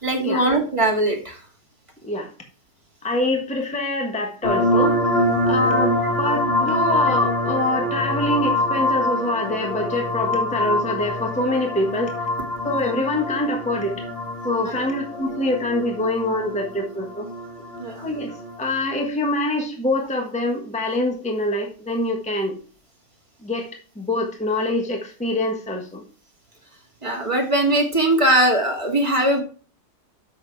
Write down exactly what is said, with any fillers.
Like you Yeah, want to travel it. yeah. I prefer that also. Uh, but the uh, traveling expenses also are there, budget problems are also there for so many people. So everyone can't afford it. So simultaneously you can't be going on the trips also. Yeah. So yes, uh, if you manage both of them balanced in a life, then you can get both knowledge, experience also. Yeah, but when we think uh, we have a